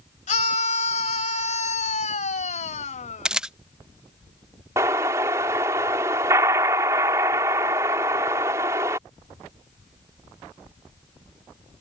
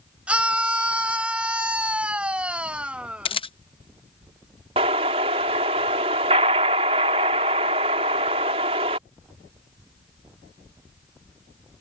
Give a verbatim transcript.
(no speech)